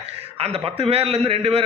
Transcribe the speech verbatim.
அந்த பத்து பேர்லேருந்து ரெண்டு பேர்